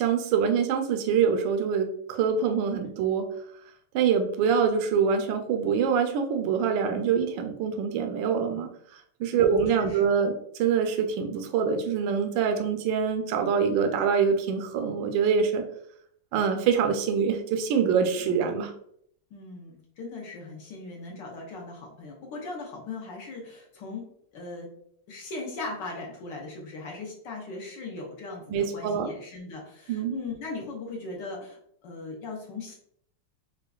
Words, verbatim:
相似，完全相似，其实有时候就会磕碰碰很多。但也不要就是完全互补，因为完全互补的话，两人就一点共同点没有了嘛。就是我们两个真的是挺不错的，就是能在中间找到一个达到一个平衡，我觉得也是，嗯，非常的幸运，就性格使然吧。嗯，真的是很幸运能找到这样的好朋友。不过这样的好朋友还是从，呃，线下发展出来的，是不是？还是大学室友这样子没的关系错，衍生的。嗯。嗯，那你会不会觉得，呃，要从